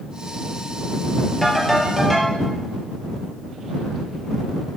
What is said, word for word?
(no speech)